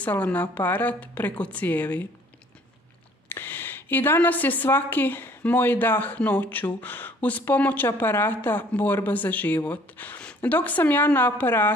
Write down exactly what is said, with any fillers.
na aparat preko cijevi. I danas je svaki moj dah noću uz pomoć aparata borba za život. Dok sam ja na aparatu